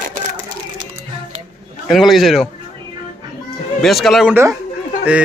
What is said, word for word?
কেনেকুৱা লাগিছে এইটো বেষ্ট কালাৰ কোনটো